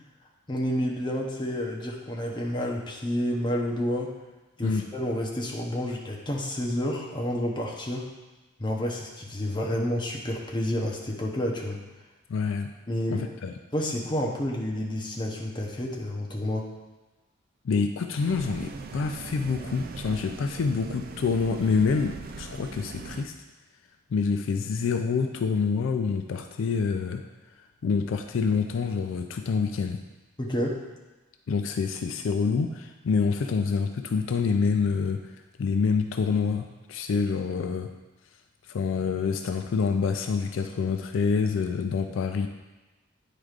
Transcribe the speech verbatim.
On aimait bien, tu sais, euh, dire qu'on avait mal aux pieds, mal aux doigts. Et au Hmm. final, on restait sur le banc jusqu'à quinze seize heures avant de repartir. Mais en vrai, c'est ce qui faisait vraiment super plaisir à cette époque-là, tu vois. Ouais. Mais En fait, euh, toi, c'est quoi un peu les, les destinations que t'as faites euh, en tournoi? mais écoute, moi j'en ai pas fait beaucoup. Enfin, j'ai pas fait beaucoup de tournois. Mais même, je crois que c'est triste. Mais j'ai fait zéro tournoi où on partait, euh, où on partait longtemps, genre euh, tout un week-end. Ok. Donc c'est c'est- c'est relou. Mais en fait, on faisait un peu tout le temps les mêmes, euh, les mêmes tournois. Tu sais, genre. euh, Enfin, euh, c'était un peu dans le bassin du quatre-vingt-treize, euh, dans Paris.